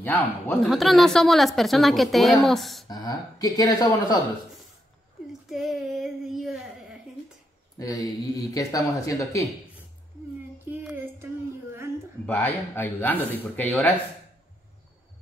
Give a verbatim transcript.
llamo. Nosotros no somos las personas que te hemos... Ajá. ¿Quiénes somos nosotros? Usted ayuda a la gente. Eh, ¿y, ¿Y qué estamos haciendo aquí? Aquí están ayudando. Vaya, ayudándote. ¿Y por qué lloras?